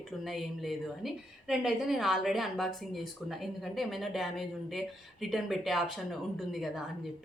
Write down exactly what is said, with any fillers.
ఇట్లున్నా ఏం లేదు అని. రెండైతే నేను ఆల్రెడీ అన్బాక్సింగ్ చేసుకున్నా, ఎందుకంటే ఏమైనా డ్యామేజ్ ఉంటే రిటర్న్ పెట్టే ఆప్షన్ ఉంటుంది కదా అని చెప్పి.